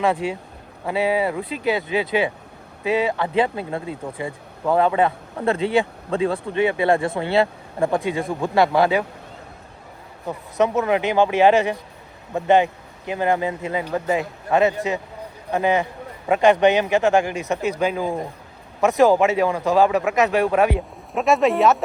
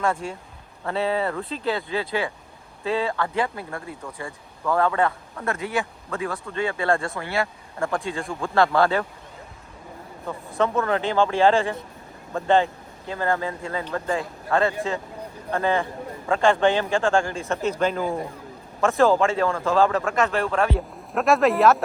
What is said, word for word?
છીએ અને ઋષિકેશ જે છે તે આધ્યાત્મિક નગરી તો છે જ. તો હવે આપણે અંદર જઈએ, બધી વસ્તુ જોઈએ. પહેલાં જશું અહીંયા અને પછી જશું ભૂતનાથ મહાદેવ. તો સંપૂર્ણ ટીમ આપણી હારે છે, બધાય કેમેરામેનથી લઈને બધાય હારે જ છે. અને પ્રકાશભાઈ એમ કહેતા હતા કે સતીશભાઈનું પરસેવો પાડી દેવાનો. તો હવે આપણે પ્રકાશભાઈ ઉપર આવીએ. પ્રકાશભાઈ યાદ